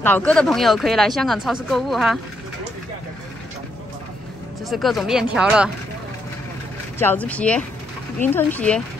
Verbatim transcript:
老哥的朋友可以来香港超市购物哈。这是各种面条了，饺子皮、云吞皮。